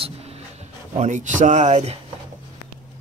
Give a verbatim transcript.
on each side.